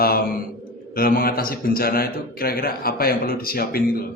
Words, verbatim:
Um, dalam mengatasi bencana itu kira-kira apa yang perlu disiapin gitu loh?